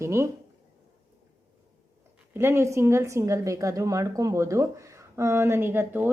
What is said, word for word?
ಇಲ್ಲ ನೀವು single single ಬೇಕಾದರೂ ಮಾಡ್ಕೊಬೋದು. ನಾನೀಗ ತೋ